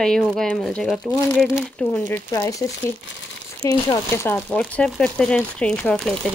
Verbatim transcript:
ये होगा ये मिल जाएगा टू हंड्रेड में। टू हंड्रेड प्राइस इसकी। स्क्रीनशॉट के साथ व्हाट्सएप करते रहें, स्क्रीनशॉट लेते